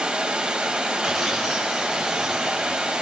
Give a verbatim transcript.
(no speech)